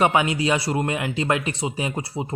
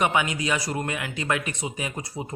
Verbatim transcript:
का पानी दिया शुरू में, एंटीबायोटिक्स होते हैं कुछ वो